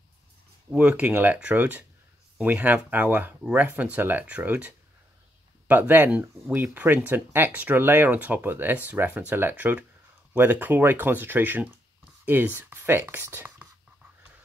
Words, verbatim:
working electrode and we have our reference electrode, but then we print an extra layer on top of this reference electrode where the chloride concentration is fixed.